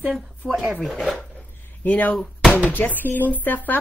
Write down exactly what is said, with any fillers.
for everything. You know, when you're just heating stuff up,